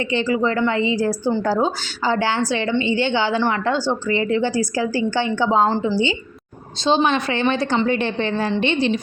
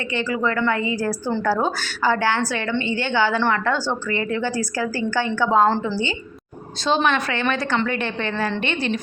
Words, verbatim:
కేకులు కోయడం అవి చేస్తూ ఉంటారు, డ్యాన్స్ వేయడం. ఇదే కాదనమాట. సో క్రియేటివ్గా తీసుకెళ్తే ఇంకా ఇంకా బాగుంటుంది. సో మన ఫ్రేమ్ అయితే కంప్లీట్ అయిపోయిందండి. దీన్ని